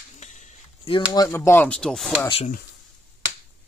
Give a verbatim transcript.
Even the light in the bottom's still flashing.